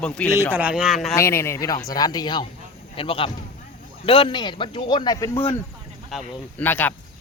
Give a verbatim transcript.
เบิ่งปีเลยตลอดงานนะครับนี่นี่พี่น้องสถานที่เฮาเห็นป่ะครับเดินนี่บรรจุคนได้เป็นหมื่นครับผมนะครับ